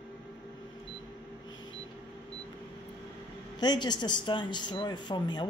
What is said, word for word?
They're just a stone's throw from me.